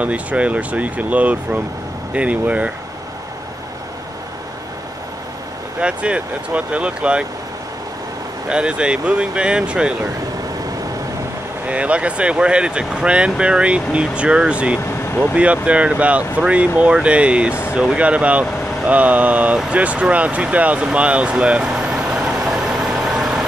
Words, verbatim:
on these trailers so you can load from anywhere. But that's it. That's what they look like. That is a moving van trailer. And like I say, we're headed to Cranberry, New Jersey. We'll be up there in about three more days. So we got about uh, just around two thousand miles left.